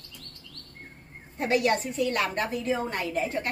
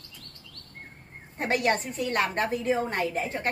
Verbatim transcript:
Thì bây giờ xê xê làm ra video này để cho các